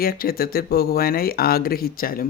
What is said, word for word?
അക്ഷയത്വത്തിൽ പോകുവാനായി ആഗ്രഹിച്ചാലും